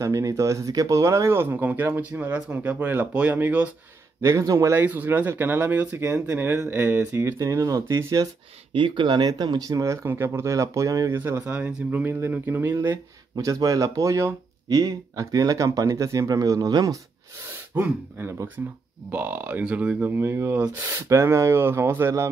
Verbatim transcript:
también y todo eso. Así que pues bueno amigos, como quiera muchísimas gracias como quiera por el apoyo amigos. Déjense un buen like, suscríbanse al canal amigos si quieren tener, eh, seguir teniendo noticias. Y con la neta, muchísimas gracias como quiera por todo el apoyo amigos. Ya se la saben, siempre humilde, nunca inhumilde. Muchas gracias por el apoyo. Y activen la campanita siempre amigos. Nos vemos ¡Bum! En la próxima. Bye, un saludito amigos. Espérenme amigos, vamos a ver la